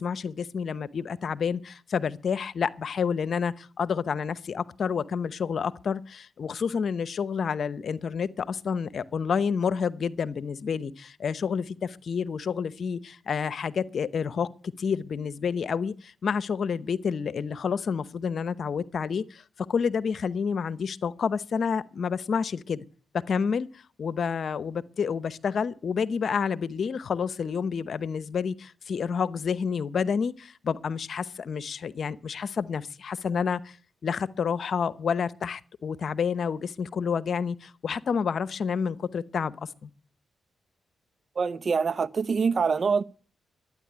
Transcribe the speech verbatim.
باسمعش لجسمي لمّا بيبقى تعبان فبارتاح، لأ باحاول إن أنا أضغط على نفسي أكتر وأكمّل شغل أكتر، وخصوصًا إن الشغل على الإنترنت أصلًا أ أونلاين مُرهق جدًا بالنسبة لي، آآ شغل فيه تفكير وشغل فيه آآ حاجات أ إرهاق كتير بالنسبة لي أوي، مع شغل البيت ال اللي خلاص المفروض إن أنا اتعودت عليه، فكل ده بيخلّيني ما عنديش طاقة، بس أنا ما باسمعش لكده، باكمّل وب وبابت وباشتغل وباجي بقى على بالليل خلاص اليوم بيبقى بالنسبة لي فيه إرهاق ذهني وبدني، بابقى مش حاسة مش يعني مش حاسة بنفسي، حاسة إن أنا لا خدت راحة ولا ارتحت وتعبانة وجسمي كُلّه واجعني، وحتى ما باعرفش أنام من كتر التعب أصلًا. وأنتِ يعني حطيتِ إيدِك على نُقط